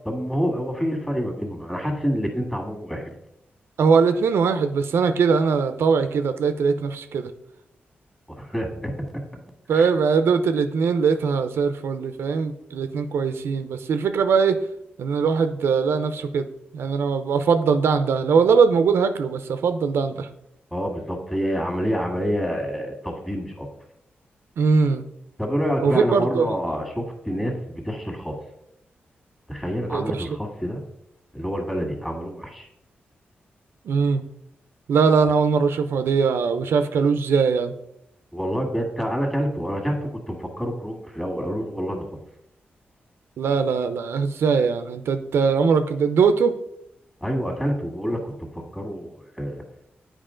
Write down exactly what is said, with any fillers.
طب ما هو هو في ايه الفرق ما بينهم؟ انا حاسس ان الاتنين طعمهم واحد. هو الاتنين واحد، بس انا كده، انا طوعي كده، طلعت لقيت نفسي كده. فاهم؟ يعني دوت الاتنين لقيتها زي الفل، فاهم؟ الاتنين كويسين، بس الفكرة بقى ايه؟ ان الواحد لقى نفسه كده. يعني انا بفضل ده عن ده، لو الابيض موجود هاكله، بس افضل ده عن ده. اه بالظبط، هي عمليه عمليه آه، تفضيل مش اكتر. امم. طب ايه رايك بقى، وفي انا برضه. مره شفت ناس بتحشي الخاص. تخيل ايه عملت تحشي؟ الخاص ده اللي هو البلدي عملوه محشي. امم. لا لا، انا اول مرة اشوفها دي، ومش عارف كلوه ازاي يعني. والله بجد انا اكلته انا اكلته كنت مفكره كروب في الاول، قالوا لي والله ده خاص. لا لا لا، ازاي يعني؟ انت انت عمرك دوقته؟ ايوه اكلته، بقول لك كنت مفكره آه،